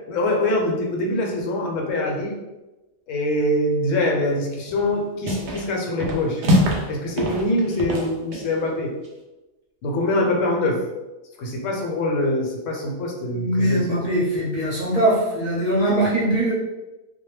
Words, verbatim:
Ouais, ouais, regarde, au dé au début de la saison, Mbappé arrive et déjà il y avait la discussion qui, qui sera sur les gauches. Est-ce que c'est Vini ou c'est ou c'est Mbappé? Donc on met Mbappé en neuf. Sauf que c'est pas son rôle, c'est pas son poste. Mais Mbappé fait bien son taf. Il a déjà marqué le but.